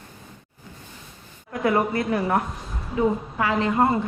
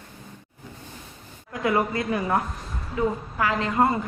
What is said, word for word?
ก็จะลบนิดหนึ่งเนาะดูภายในห้อง